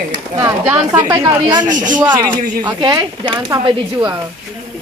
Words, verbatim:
Nah, jangan sampai kalian dijual. Oke, okay? Jangan sampai dijual.